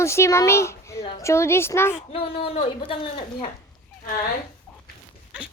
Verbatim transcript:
Si Mami. Oh, throw this na. No, no, no. Ibutang na na diha. Ha?